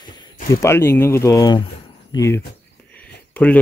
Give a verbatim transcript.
이 빨리 익는 것도 이 벌레